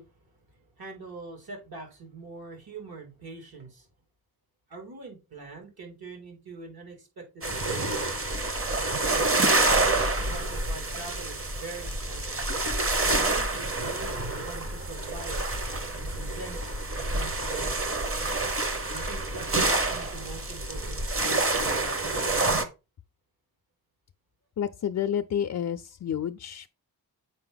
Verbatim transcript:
handle setbacks with more humor and patience. A ruined plan can turn into an unexpected success. This is what I find travel is very important. It teaches you the nuances of life and presents a clean story. I think that's one of the most important skills in travel. Flexibility is huge.